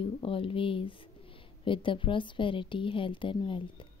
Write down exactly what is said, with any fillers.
you always with the prosperity, health and wealth.